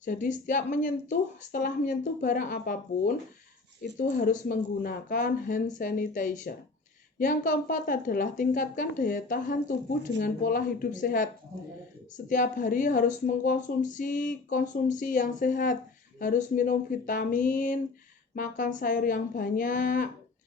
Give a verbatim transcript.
Jadi setiap menyentuh, setelah menyentuh barang apapun, itu harus menggunakan hand sanitizer. Yang keempat adalah tingkatkan daya tahan tubuh dengan pola hidup sehat. Setiap hari harus mengkonsumsi konsumsi yang sehat, harus minum vitamin, makan sayur yang banyak,